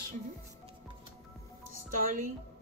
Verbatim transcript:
Mm-hmm. Starly.